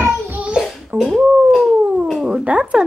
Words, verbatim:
Ooh, that's a